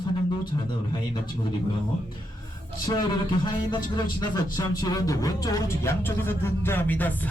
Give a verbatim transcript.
사냥도 잘하는 우리 하이에나 친구들이고요. 자, 이렇게 하이에나 친구들 지나서 잠시 왼쪽 왼쪽 오른쪽 양쪽에서 등장합니다.